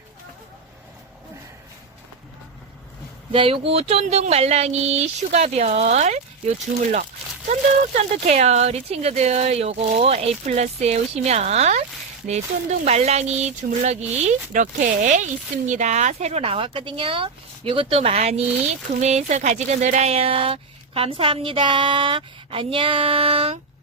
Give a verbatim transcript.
자, 요거 쫀득 말랑이 슈가별, 요 주물럭. 쫀득쫀득해요. 우리 친구들, 요거 A 플러스에 오시면, 네, 쫀득 말랑이 주물럭이 이렇게 있습니다. 새로 나왔거든요. 요것도 많이 구매해서 가지고 놀아요. 감사합니다. 안녕.